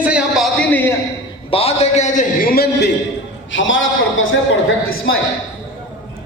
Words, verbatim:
से यहाँ बात ही नहीं है। बात है कि एज ए ह्यूमन बीइंग हमारा पर्पस है परफेक्ट स्माइल।